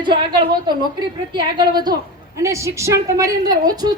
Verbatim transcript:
જો આગળ હો તો નોકરી પ્રત્યે આગળ વધો અને શિક્ષણ તમારી અંદર ઓછું